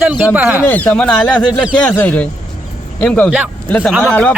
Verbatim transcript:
ધમકી પાહા તમને આલ્યા છે એટલે કે છે રે એમ કહું એટલે તમારે આલવા